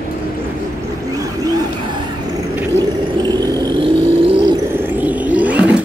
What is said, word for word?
(no speech)